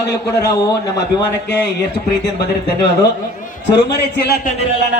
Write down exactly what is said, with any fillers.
ಕೂಡ ನಾವು ನಮ್ಮ ಅಭಿಮಾನಕ್ಕೆ ಎಷ್ಟು ಪ್ರೀತಿಯಿಂದ ಬಂದಿರೋ ಧನ್ಯವಾದ. ಚುರುಮರಿ ಚೀಲ ತಂದಿರಲ್ಲ.